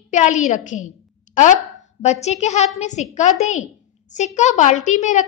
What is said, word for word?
प्याली रखें। अब बच्चे के हाथ में सिक्का दें। सिक्का बाल्टी में रखें।